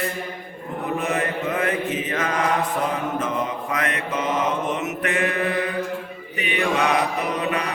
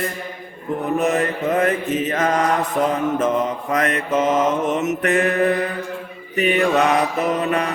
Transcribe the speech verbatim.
ผู้เลยเผยกี่อาสอนดอกไฟก่อโหมตื้อที่ว่าโตนา